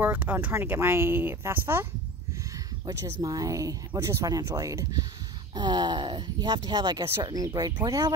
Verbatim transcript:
work on trying to get my FAFSA, which is my, which is financial aid. Uh, you have to have like a certain grade point average.